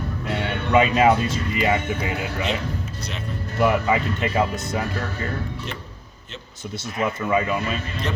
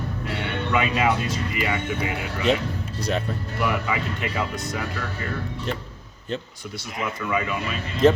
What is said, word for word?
And right now, these are deactivated, right? Yep, exactly. But I can take out the center here. Yep, yep. So this is left and right only? Yep.